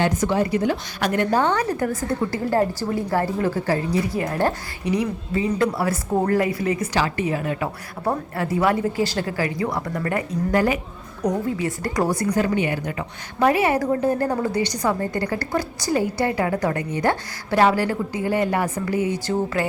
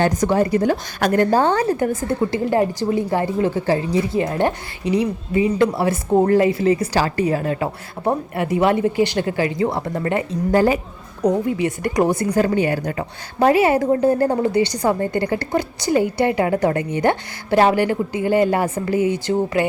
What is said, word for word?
സുഖമായിരിക്കുന്നല്ലോ. അങ്ങനെ നാല് ദിവസത്തെ കുട്ടികളുടെ അടിച്ചുപൊളിയും കാര്യങ്ങളൊക്കെ കഴിഞ്ഞിരിക്കുകയാണ്. ഇനിയും വീണ്ടും അവർ സ്കൂൾ ലൈഫിലേക്ക് സ്റ്റാർട്ട് ചെയ്യുകയാണ് കേട്ടോ. അപ്പം ദിവാലി വെക്കേഷനൊക്കെ കഴിഞ്ഞു. അപ്പം നമ്മുടെ ഇന്നലെ ഒ വി ബി എസിൻ്റെ ക്ലോസിംഗ് സെറമണി ആയിരുന്നു കേട്ടോ. മഴയായതുകൊണ്ട് തന്നെ നമ്മൾ ഉദ്ദേശിച്ച സമയത്തിനെക്കാട്ടി കുറച്ച് ലേറ്റായിട്ടാണ് തുടങ്ങിയത്. അപ്പോൾ രാവിലെ തന്നെ കുട്ടികളെ എല്ലാം അസംബ്ലി ചെയ്യിച്ചു.